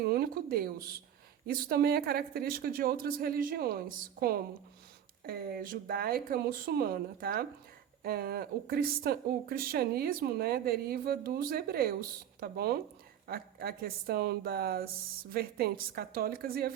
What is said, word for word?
único Deus. Isso também é característica de outras religiões, como é, judaica, muçulmana, tá? É, o, cristã, o cristianismo, né, deriva dos hebreus, tá bom? A, a questão das vertentes católicas e